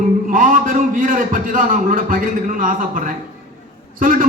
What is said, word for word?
மாபெரும் வீரரை பற்றி தான் நான் உங்களோட பகிர்ந்துக்கணும்னு ஆசைப்படுறேன். சொல்லட்டும்.